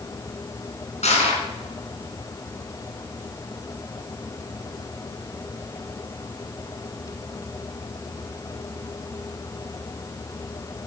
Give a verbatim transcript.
(no speech)